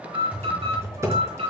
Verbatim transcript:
(no speech)